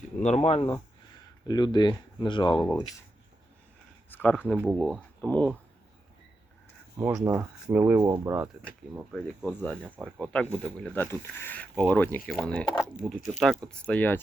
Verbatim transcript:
нормально, люди не жалувались, скарг не було. Тому можна сміливо обрати такий мопедик. От задня фарка. Отак буде виглядати. Тут поворотники вони будуть отак от стояти.